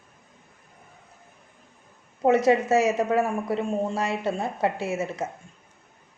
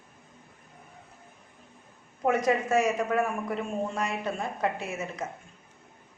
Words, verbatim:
പൊളിച്ചെടുത്ത ഏത്തപ്പഴം നമുക്കൊരു മൂന്നായിട്ടൊന്ന് കട്ട് ചെയ്തെടുക്കാം.